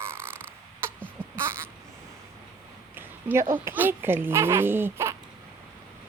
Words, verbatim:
You're okay, Kali.